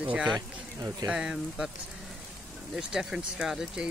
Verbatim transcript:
the okay. jack. Okay. Um, but there's different strategies.